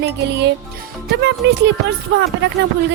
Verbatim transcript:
के लिए, तो मैं अपनी स्लीपर्स वहाँ पे रखना भूल गई।